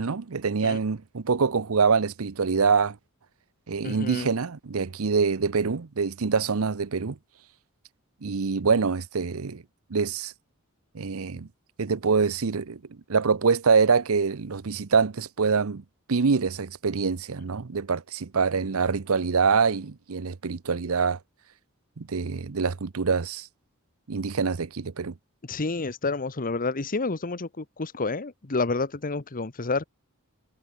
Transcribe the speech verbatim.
¿no? Que Mm, tenían, un poco conjugaban la espiritualidad eh, ujú, indígena de aquí de, de Perú, de distintas zonas de Perú. Y bueno, este, les, eh, ¿qué te puedo decir? La propuesta era que los visitantes puedan vivir esa experiencia, ¿no? De participar en la ritualidad y, y en la espiritualidad de, de las culturas indígenas de aquí de Perú. sí, está hermoso, la verdad. Y sí me gustó mucho Cu- Cusco, ¿eh? La verdad te tengo que confesar.